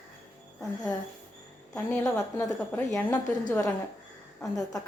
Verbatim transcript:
அந்த தண்ணியெல்லாம் வற்றினதுக்கப்புறம் எண்ணெய் பிரிஞ்சு வரங்க அந்த தக்காளி